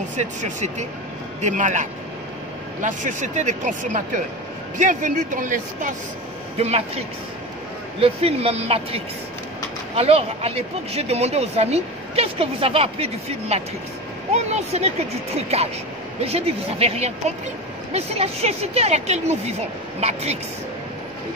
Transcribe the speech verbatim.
Cette société des malades, la société des consommateurs. Bienvenue dans l'espace de Matrix, le film Matrix. Alors, à l'époque, j'ai demandé aux amis, qu'est-ce que vous avez appris du film Matrix? Oh non, ce n'est que du trucage. Mais j'ai dit, vous n'avez rien compris. Mais c'est la société à laquelle nous vivons, Matrix.